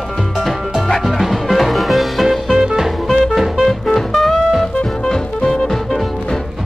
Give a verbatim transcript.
(no speech)